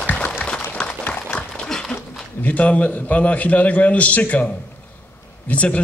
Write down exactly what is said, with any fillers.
Witam pana Hilarego Januszczyka, wiceprezydenta.